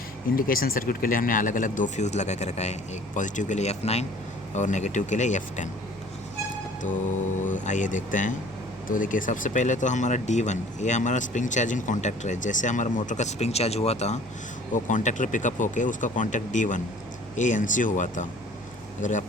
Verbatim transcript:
Indication circuit के लिए हमने अलग अलग दो फ्यूज़ लगा के रखा है, एक पॉजिटिव के लिए एफ नाइन और नेगेटिव के लिए एफ टेन। तो आइए देखते हैं। तो देखिए सबसे पहले तो हमारा डी वन ये हमारा स्प्रिंग चार्जिंग कॉन्टैक्टर है। जैसे हमारा मोटर का स्प्रिंग चार्ज हुआ था वो कॉन्टैक्टर पिकअप होके उसका कॉन्टैक्ट डी वन ये एन सी हुआ था। अगर आप